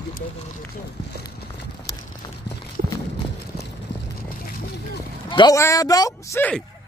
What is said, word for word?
Get back in the truck. Go Aldo, shit.